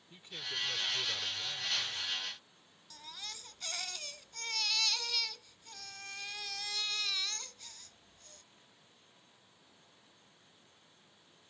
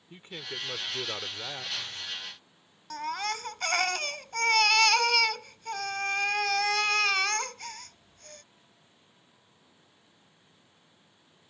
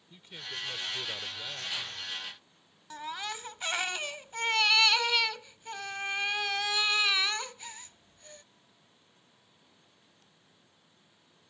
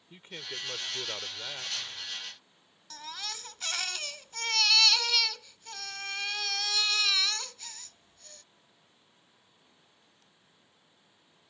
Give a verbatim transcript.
You can't get much good out of that.